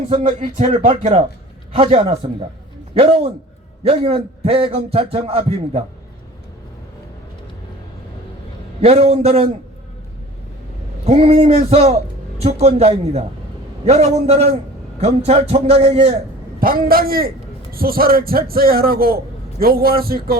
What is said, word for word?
선거 일체를 밝혀라 하지 않았습니다. 여러분, 여기는 대검찰청 앞입니다. 여러분들은 국민이면서 주권자입니다. 여러분들은 검찰총장에게 당당히 수사를 철저히 하라고 요구할 수 있고